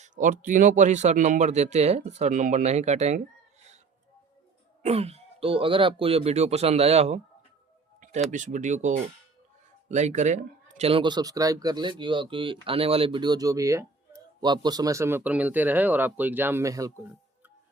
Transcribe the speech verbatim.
और तीनों पर ही सर नंबर देते हैं, सर नंबर नहीं काटेंगे। तो अगर आपको ये वीडियो पसंद आया हो तो आप इस वीडियो को लाइक करें, चैनल को सब्सक्राइब कर ले, क्योंकि आने वाले वीडियो जो भी है वो आपको समय समय पर मिलते रहे और आपको एग्जाम में हेल्प करें।